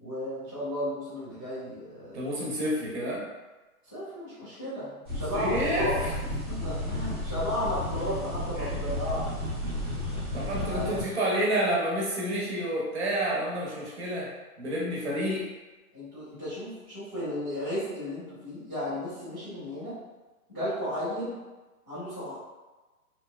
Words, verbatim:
وان شاء الله الموسم اللي جاي ده موسم صفر كده؟ صفر مش مشكله. شبعنا شبعنا بطولات. طب انتوا بتزيدوا علينا لما ميسي مشي وبتاع، قلنا مش مشكله بنبني فريق. انتوا انت شوف شوف الريسك اللي انتوا فيه، يعني ميسي مشي من هنا جالكوا عيل عنده سبعة